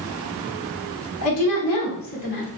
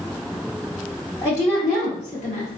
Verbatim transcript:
I do not know, said the man.